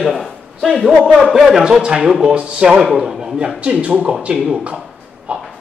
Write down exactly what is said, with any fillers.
的嘛。所以如果不要不要讲说产油国、消费国的，我们讲进出口、进入口。